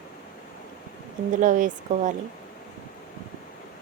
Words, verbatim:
ఇందులో వేసుకోవాలి.